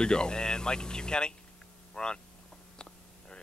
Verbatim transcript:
There you go. And Mike and Q Kenny, we're on.